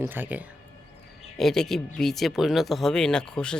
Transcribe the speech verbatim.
থাকে। এটা কি বীজে পরিণত হবে না খোসা